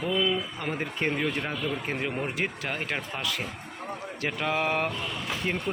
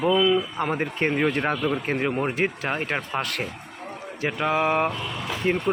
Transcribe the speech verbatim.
এবং আমাদের কেন্দ্রীয় যে রাজনগর কেন্দ্রীয় মসজিদটা এটার পাশে, যেটা তিন